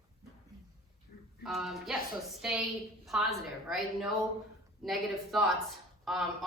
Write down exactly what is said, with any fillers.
Um, yeah, so stay positive, right? No negative thoughts um,